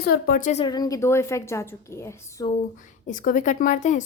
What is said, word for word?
और purchase return की दो इफेक्ट जा चुकी है। सो so, इसको भी कट मारते हैं।